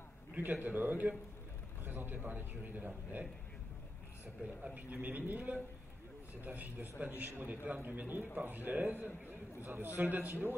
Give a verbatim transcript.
du catalogue présenté par l'écurie de l'Herminet, qui s'appelle Happy du Méménil. C'est un fils de Spanish Moon et Perle du Ménil par Villez, le cousin de Soldatino.